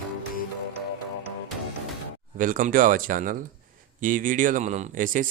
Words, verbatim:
Welcome to our channel. ఈ వీడియోలో మనం ఎస్ఎస్సి